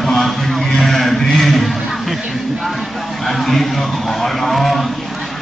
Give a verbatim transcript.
ขอเป็นเมียดิอันนี้ก็ขอร้อง